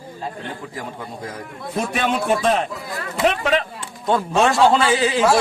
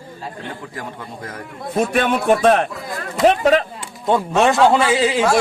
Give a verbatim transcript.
ফুর্তি এমন কর্ম ফুর্তি এমন করতে হয় তোর বয়স কখনো